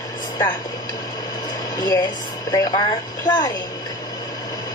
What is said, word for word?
started. Yes, they are plotting.